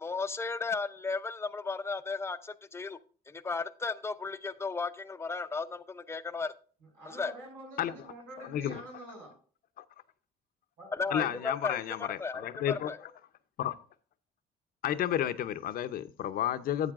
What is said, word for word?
മോശയുടെ ആ ലെവൽ നമ്മൾ പറഞ്ഞ അദ്ദേഹം അക്സെപ്റ്റ് ചെയ്തു. ഇനിയിപ്പോ അടുത്ത എന്തോ പുള്ളിക്ക് എന്തോ വാക്യങ്ങൾ പറയാനുണ്ട്, അത് നമുക്കൊന്ന് കേൾക്കണമായിരുന്നു. മനസ്സിലായി? അല്ല ഞാൻ പറയാം ഞാൻ പറയാം ഐറ്റം വരും ഐറ്റം വരും അതായത് പ്രവാചക